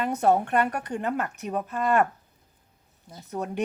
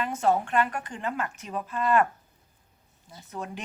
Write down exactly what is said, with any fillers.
ครั้งสองครั้งก็คือน้ำหมักชีวภาพนะส่วน